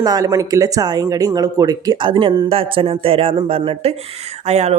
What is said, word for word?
നാല് മണിക്കുള്ള ചായയും കടി നിങ്ങൾ കൊടുക്കി, അതിനെന്താ അച്ഛൻ ഞാൻ തരാമെന്നും പറഞ്ഞിട്ട് അയാളോട്